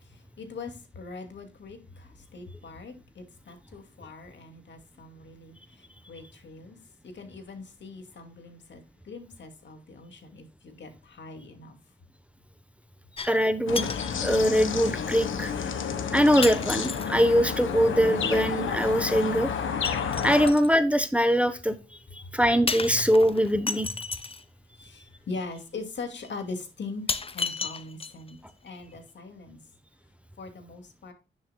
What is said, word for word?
It was Redwood Creek State Park. It's not too far and it has some really great trails. You can even see some glimpses glimpses of the ocean if you get high enough. Redwood, uh, Redwood Creek. I know that one. I used to go there when I was younger. I remember the smell of the pine trees so vividly. Yes, it's such a distinct and calming scent and a silence for the most part